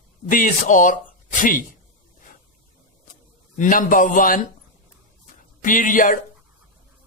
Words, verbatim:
These are three. Number one, period